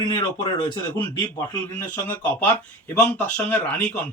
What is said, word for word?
গ্রিনের ওপরে রয়েছে দেখুন ডিপ বটল গ্রিনের সঙ্গে কপার এবং তার সঙ্গে রানী